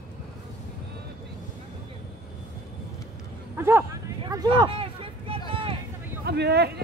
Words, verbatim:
Anh chưa? Anh chưa? Anh về.